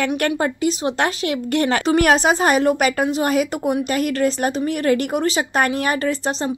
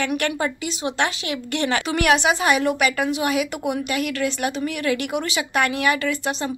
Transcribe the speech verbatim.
Can can पट्टी स्वतः shape घेणार. तुम्ही असाच हाय लो पॅटर्न जो आहे तो कोणत्याही ड्रेसला तुम्ही रेडी करू शकता आणि या ड्रेसचा